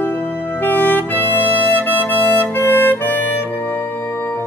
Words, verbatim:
(no speech)